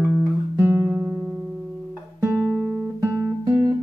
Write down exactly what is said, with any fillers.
(no speech)